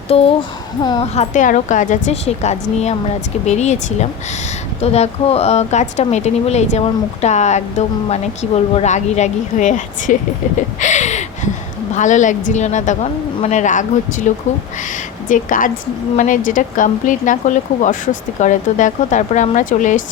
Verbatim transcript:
তো হাতে আরও কাজ আছে, সেই কাজ নিয়ে আমরা আজকে বেরিয়েছিলাম। তো দেখো কাজটা মেটেনি বলে এই যে আমার মুখটা একদম মানে কি বলবো রাগি রাগি হয়ে আছে। ভালো লাগছিল না তখন, মানে রাগ হচ্ছিল খুব, যে কাজ মানে যেটা কমপ্লিট না করলে খুব অস্বস্তি করে। তো দেখো তারপরে আমরা চলে এসেছি